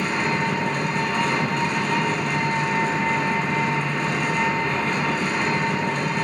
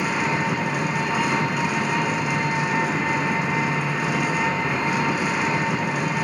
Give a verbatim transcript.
(no speech)